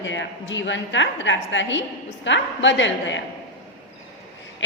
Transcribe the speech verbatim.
गया, जीवन का रास्ता ही उसका बदल गया।